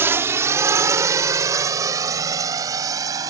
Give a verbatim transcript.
(no speech)